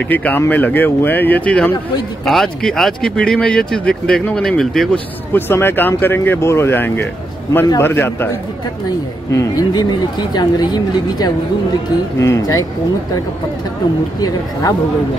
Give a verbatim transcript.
देखिए काम में लगे हुए हैं। ये चीज हम आज की आज की पीढ़ी में ये चीज देख, देखने को नहीं मिलती है। कुछ कुछ समय काम करेंगे बोर हो जाएंगे, मन भर जाता है। दिक्कत नहीं है, हिंदी में लिखी चाहे अंग्रेजी में लिखी चाहे उर्दू में लिखी चाहे कोनो तरह का पत्थर की मूर्ति अगर खराब हो गई